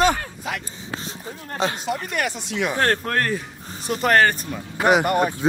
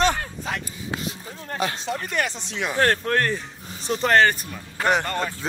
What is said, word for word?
Sai. Foi no net, sobe dessa assim, ó. Foi, foi. Soltou a hélice, mano. Não, é. Tá ótimo.